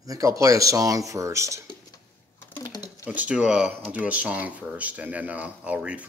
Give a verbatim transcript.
I think I'll play a song first. Let's do a, I'll do a song first, and then uh, I'll read from